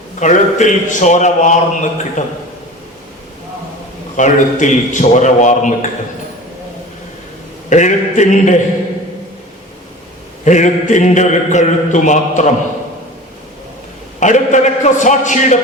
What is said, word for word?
കഴുത്തിൽ ചോര വാർന്ന് കിടന്നു കഴുത്തിൽ ചോര വാർന്ന് കിടന്നു എഴുത്തിന്റെ എഴുത്തിന്റെ ഒരു കഴുത്തു മാത്രം അടുത്ത രക്തസാക്ഷിയുടെ